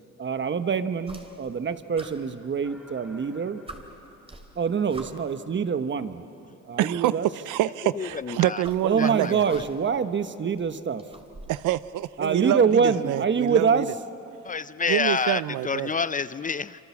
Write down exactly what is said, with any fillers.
Uh, Robert Bateman, oh, the next person is great uh, leader. Oh, no, no, it's not. It's leader one. Are you with us? Oh my gosh, why this leader stuff? Uh, leader one, are you with us? Oh, it's me. Uh, editor Nyual is me.